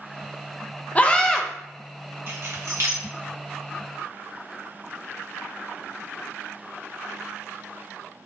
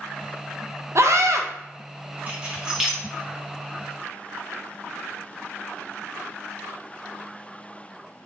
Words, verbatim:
(no speech)